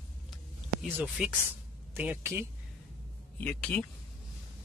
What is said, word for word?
Isofix tem aqui e aqui.